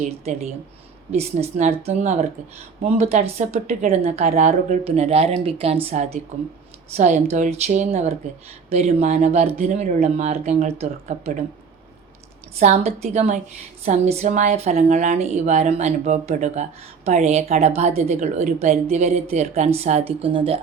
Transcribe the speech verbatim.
തെളിയും. ബിസിനസ് നടത്തുന്നവർക്ക് മുമ്പ് തടസ്സപ്പെട്ട് കിടന്ന കരാറുകൾ പുനരാരംഭിക്കാൻ സാധിക്കും. സ്വയം തൊഴിൽ ചെയ്യുന്നവർക്ക് വരുമാന വർധനവിനുള്ള മാർഗങ്ങൾ തുറക്കപ്പെടും. സാമ്പത്തികമായി സമ്മിശ്രമായ ഫലങ്ങളാണ് ഈ വാരം അനുഭവപ്പെടുക. പഴയ കടബാധ്യതകൾ ഒരു പരിധിവരെ തീർക്കാൻ സാധിക്കുന്നത്